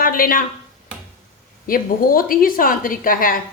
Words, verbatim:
कर लेना। ये बहुत ही आसान तरीका है।